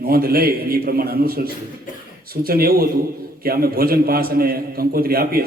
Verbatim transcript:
નોંધ લઈ અને એ પ્રમાણે અનુસરશું. સૂચન એવું હતું કે અમે ભોજન પાસ અને કંકોત્રી આપીએ